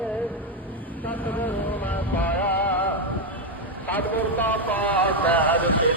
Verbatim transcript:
(no speech)